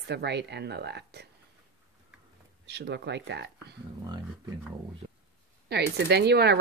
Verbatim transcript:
the right and the left. Should look like that. Line the pinholes. All right, so then you want to